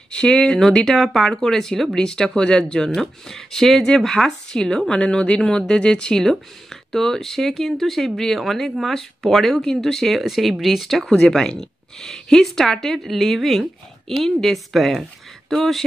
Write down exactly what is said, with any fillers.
সে নদীটা পার করেছিল ব্রিজটা খোঁজার জন্য। সে যে ভাসছিল মানে নদীর মধ্যে যে ছিল, তো সে কিন্তু সেই অনেক মাস পরেও কিন্তু সে সেই ব্রিজটা খুঁজে পায়নি। He started living in despair. তো